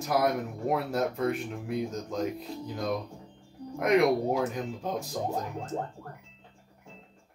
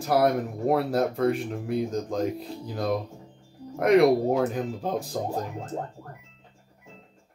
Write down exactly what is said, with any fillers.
time and warn that version of me that, like, you know, I gotta go warn him about something.